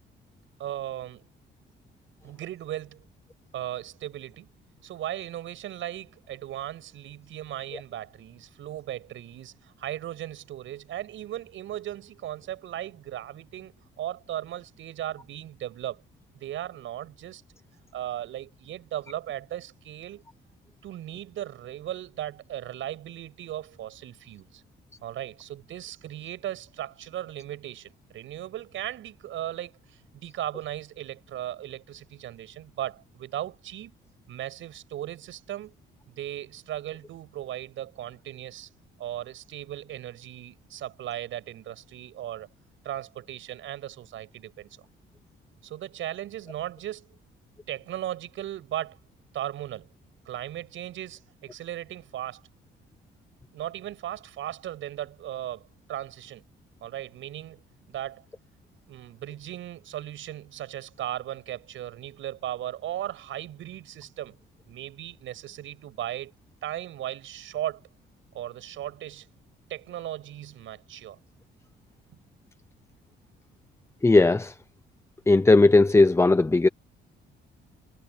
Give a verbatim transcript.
um, grid wealth uh, stability. So while innovation like advanced lithium ion batteries, flow batteries, hydrogen storage, and even emergency concept like gravitating or thermal stage are being developed, they are not just uh, like yet developed at the scale to need the rival that uh, reliability of fossil fuels. All right, so this create a structural limitation. Renewable can dec uh, like decarbonized electro electricity generation, but without cheap massive storage system, they struggle to provide the continuous or stable energy supply that industry or transportation and the society depends on. So the challenge is not just technological but thermal. Climate change is accelerating fast, not even fast, faster than that uh, transition. All right, meaning that mm, bridging solution such as carbon capture, nuclear power, or hybrid system may be necessary to buy time while short or the shortest technologies mature. Yes, intermittency is one of the biggest